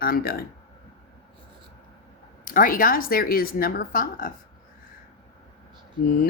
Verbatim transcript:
I'm done. All right, you guys, there is number five.